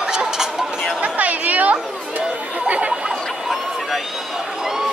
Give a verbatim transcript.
なんかいるよ。